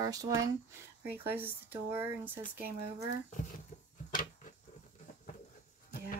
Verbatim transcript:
First one, where he closes the door and says game over. Yeah.